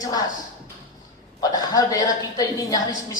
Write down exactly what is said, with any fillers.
jelas. Padahal daerah kita ini nyaris miskin.